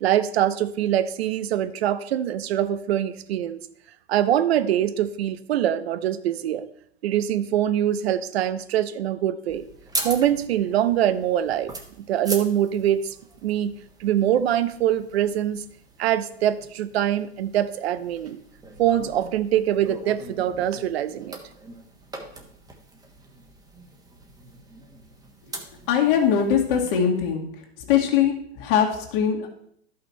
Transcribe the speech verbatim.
Life starts to feel like series of interruptions instead of a flowing experience. I want my days to feel fuller, not just busier. Reducing phone use helps time stretch in a good way. Moments feel longer and more alive. The alone motivates me to be more mindful. Presence adds depth to time, and depth add meaning. Phones often take away the depth without us realizing it. I have noticed the same thing, especially have screen